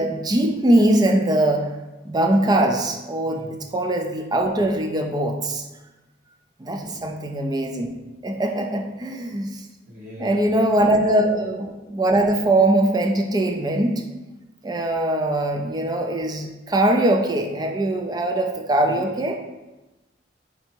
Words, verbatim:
Jeepneys and the bunkas, or it's called as the outer rigger boats. That is something amazing. And you know, one other one other form of entertainment, uh, you know, is karaoke. Have you heard of the karaoke?